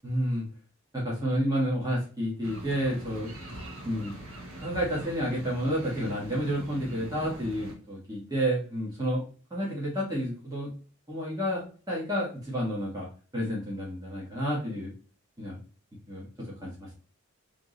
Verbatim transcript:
うん、なんかその今のお話聞いていて、そう、うん、考えた末にあげたものだったら結構何でも喜んでくれたっていうことを聞いて、うん、その考えてくれたっていうこと、思いが自体が一番のなんかプレゼントになるんじゃないかなっていうふうな気がちょっと感じました。